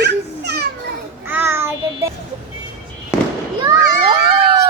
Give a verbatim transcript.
Ah, the best.